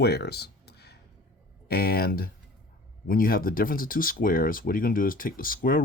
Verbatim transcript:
squares. And when you have the difference of two squares, what you're going to do is take the square